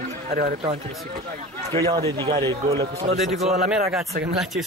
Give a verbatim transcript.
arrivare più avanti possibile. Che vogliamo dedicare il gol a questa Lo dedico alla mia ragazza che me l'ha chiesto.